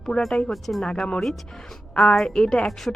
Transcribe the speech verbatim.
পুরাটাই হচ্ছে নাগামরিচ। আর এটা একশো